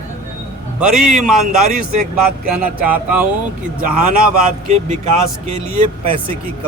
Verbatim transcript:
बड़ी ईमानदारी से एक बात कहना चाहता हूं कि जहानाबाद के विकास के लिए पैसे की